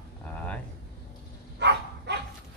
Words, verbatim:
Đấy.